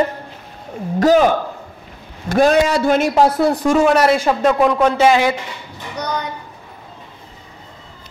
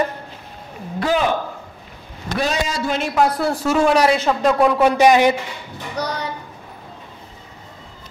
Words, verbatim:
ग ग या ध्वनीपासून सुरू होणारे शब्द कोणकोणते आहेत?